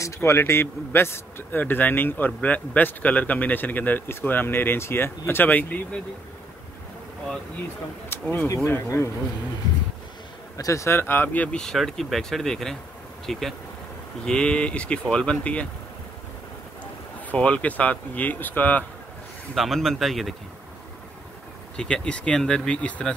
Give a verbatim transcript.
Best quality, best designing और best colour combination के अंदर इसको हमने अरेंज किया है। अच्छा भाई, और ये इसका अच्छा सर, आप ये अभी शर्ट की बैक साइड देख रहे हैं, ठीक है, ये इसकी फॉल बनती है, फॉल के साथ ये उसका दामन बनता है, ये देखें, ठीक है। इसके अंदर भी इस तरह